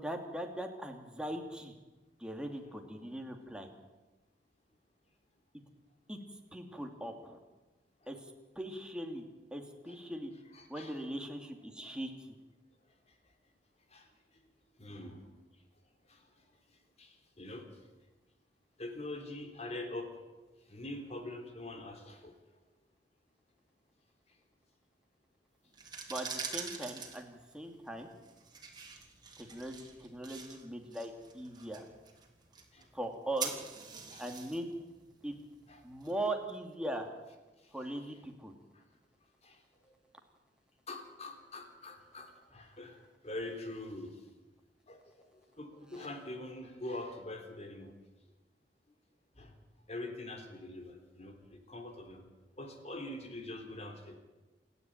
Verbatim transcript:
that, that, that anxiety they Reddit but they didn't reply. It eats people up, especially, especially when the relationship is shaky. Hmm. You know, technology added up new problems no one asked for. But at the same time, at the same time, technology technology made life easier for us and made it more easier for lazy people. Very true. People people can't even go out to buy food anymore. Everything has to be delivered. You know, the comfort of it. But all you need to do is just go downstairs.